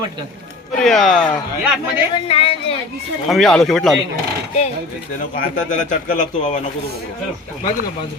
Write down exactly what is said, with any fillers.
आम्ही आलो शेवटला आलो. आता त्याला चटका लागतो बाबा, नको तो.